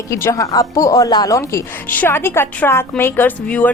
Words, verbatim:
कि जहां अप्पू और लालौन की शादी का ट्रैक मेकर्स व्यूअर्स